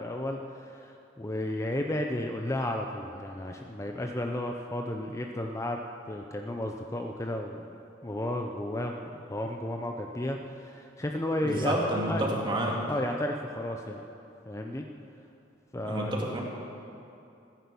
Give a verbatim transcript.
الاول ويبعد يقول لها على طول، يعني عشان ما يبقاش بقى اللي هو فاضل يفضل معاها كانهم اصدقاء وكده وهو جواه وهو من جواه معجب بيها. شايف ان هو بالظبط انا متفق معاك اه يعترف وخلاص يعني، فاهمني؟ ف... انا متفق معاك